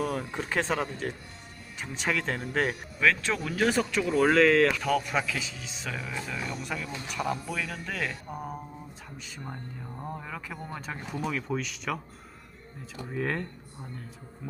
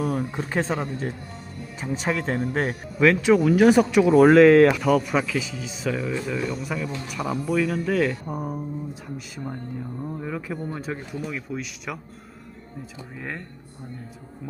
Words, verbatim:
그렇게 해서라도 이제 장착이 되는데, 왼쪽 운전석 쪽으로 원래 더 브라켓이 있어요. 그래서 영상에 보면 잘 안 보이는데 어, 잠시만요. 이렇게 보면 저기 구멍이 보이시죠? 네, 저 위에 아, 네, 저 구멍